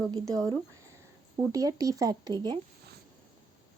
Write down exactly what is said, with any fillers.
ಹೋಗಿದ್ದು ಅವರು ಊಟಿಯ ಟೀ ಫ್ಯಾಕ್ಟ್ರಿಗೆ.